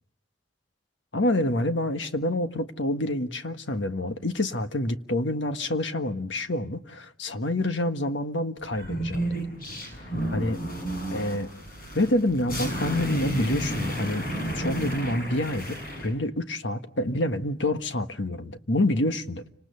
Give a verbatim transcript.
Ama dedim hani ben işte ben oturup da o bireyi içersem dedim orada iki saatim gitti. O gün ders çalışamadım. Bir şey oldu. Sana ayıracağım zamandan kaybedeceğim dedim. Hani e, ve dedim ya bak ben dedim ya biliyorsun hani son dedim ben bir aydır günde üç saat ben bilemedim dört saat uyuyorum dedim. Bunu biliyorsun dedim.